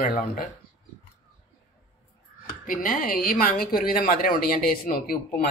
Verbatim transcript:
വെള്ളമുണ്ട്. പിന്നെ ഈ മാങ്ങയ്ക്ക് ഒരുവിധം മധുരമുണ്ട്. ഞാൻ ടേസ്റ്റ് നോക്കി, ഉപ്പ്